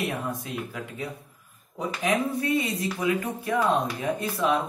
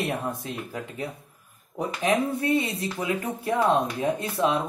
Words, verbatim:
यहां से ये कट गया और M we is equal to क्या आ गया, इस आर